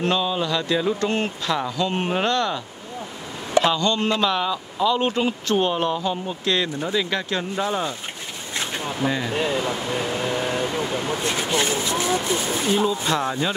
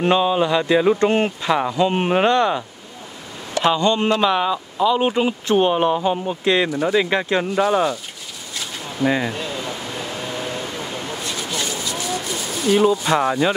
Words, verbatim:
nó là hạt tiền lúc trong phả hòm nữa phả hòm nó mà ao lúc trong chùa là hòm ok nữa nó đến cái kia đó là nè y lô phả nhớ